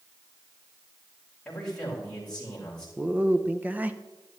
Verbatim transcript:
Every film he had seen on... Whoa, pink eye.